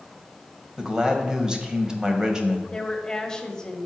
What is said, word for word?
The glad news came to my regiment. There were ashes in